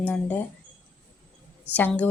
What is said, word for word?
ുന്നുണ്ട് ശംഖ്